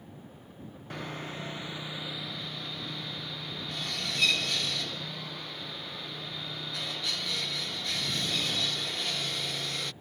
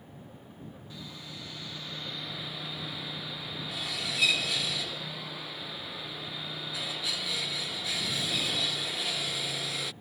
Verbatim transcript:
(no speech)